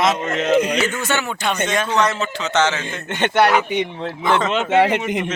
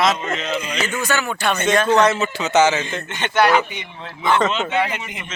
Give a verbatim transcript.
ये दूसरा मुठ्ठा भैया मुठ्ठा बता रहे थे साढ़े तीन साढ़े तीन